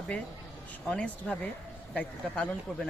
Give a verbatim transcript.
অনেস্টভাবে দায়িত্বটা পালন করবেন।